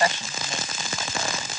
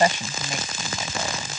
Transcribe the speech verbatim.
second to make tea, my darling.